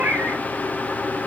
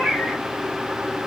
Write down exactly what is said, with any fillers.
(no speech)